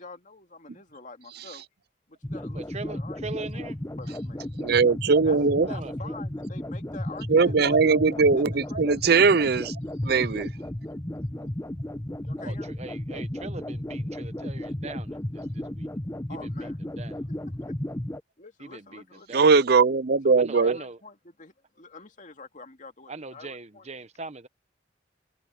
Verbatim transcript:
y'all knows I'm an Israelite myself. But you gotta look Trilla, Trilla in here? Yeah, Trilla in here. That's fine that they make that argument. Trilla been hanging with the with the Trinitarians lately. Oh, tr- hey, hey, Trilla been beating Trinitarians down this, this week. He been beating them down. He been beating them down. Go ahead, go. My bad, I know, I know. Let me say this right quick. I'm gonna get out the way. I know James James Thomas.